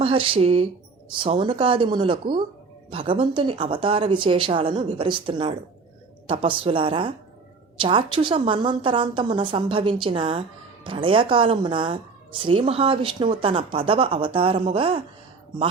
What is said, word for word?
మహర్షి సౌనకాది మునులకు భగవంతుని అవతార విశేషాలను వివరిస్తున్నాడు. తపస్సులారా, చాక్షుష మన్వంతరాంతమున సంభవించిన ప్రళయకాలమున శ్రీ మహావిష్ణువు తన పదవ అవతారముగా